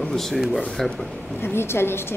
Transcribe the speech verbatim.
We'll see what happens. Have you challenged him?